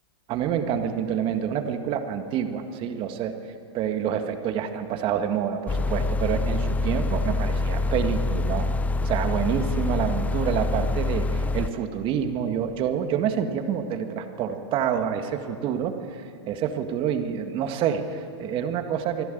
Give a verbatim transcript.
A mí me encanta El Quinto Elemento, es una película antigua, sí, lo sé, pero y los efectos ya están pasados de moda, por supuesto, pero en su tiempo me parecía película. O sea, buenísima la aventura, la parte de el futurismo. Yo, yo, yo me sentía como teletransportado a ese futuro, ese futuro y no sé, era una cosa que